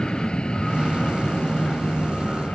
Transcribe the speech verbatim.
(no speech)